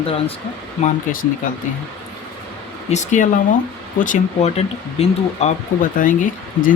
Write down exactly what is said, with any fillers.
अंश का मान कैसे निकालते हैं। इसके अलावा कुछ इम्पोर्टेंट बिंदु आपको बताएंगे जिन